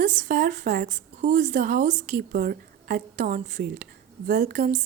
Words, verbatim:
Miss Fairfax, who is the housekeeper at Thornfield, welcomes